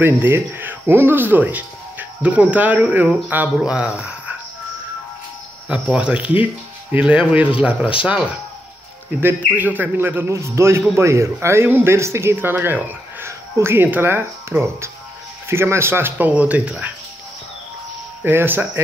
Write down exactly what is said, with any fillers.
prender um dos dois. Do contrário, eu abro a, a porta aqui e levo eles lá para a sala e depois eu termino levando os dois para o banheiro. Aí um deles tem que entrar na gaiola. O que entrar, pronto. Fica mais fácil para o outro entrar. Essa é